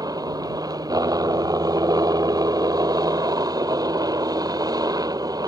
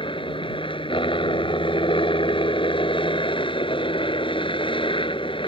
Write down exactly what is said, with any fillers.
(no speech)